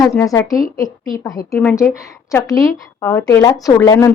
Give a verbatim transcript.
भाजण्यासाठी एक टीप आहे, ती म्हणजे चकली तेलात सोडल्यानंतर